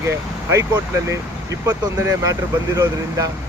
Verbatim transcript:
ಹೈಕೋರ್ಟ್ನಲ್ಲಿ ಇಪ್ಪತ್ತೊಂದನೇ ಮ್ಯಾಟರ್ ಬಂದಿರೋದ್ರಿಂದ